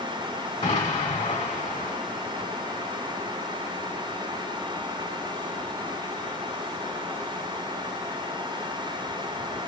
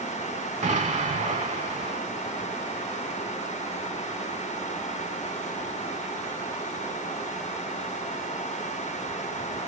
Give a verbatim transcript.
(no speech)